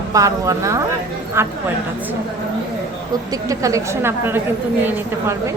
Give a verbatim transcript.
বারো আনা আট পয়েন্ট আছে। প্রত্যেকটা কালেকশন আপনারা কিন্তু নিয়ে নিতে পারবেন।